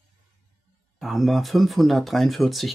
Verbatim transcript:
Da haben wir fünfhundertdreiundvierzig